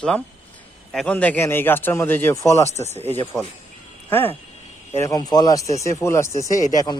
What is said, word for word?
এখন দেখেন এই গাছটার মধ্যে যে ফল আসতেছে, এই যে ফল, হ্যাঁ এরকম ফল আসতেছে, ফুল আসতেছে, এটা এখন